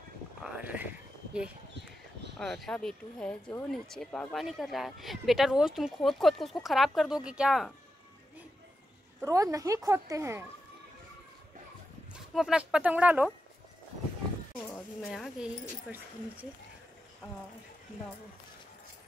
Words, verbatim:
और ये और बेटू है जो नीचे बागवानी कर रहा है। बेटा रोज़ तुम खोद खोद को उसको ख़राब कर दोगे क्या? रोज़ नहीं खोदते हैं। तुम अपना पतंग उड़ा लो। तो अभी मैं आ गई ऊपर से नीचे और बाबू